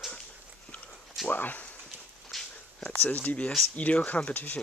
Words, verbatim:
Wow. That says D B S Edo competition.